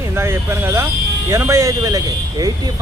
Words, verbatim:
ఇందాక చెప్పాను కదా ఎనభై ఐదు వేలకే ఎయిటీ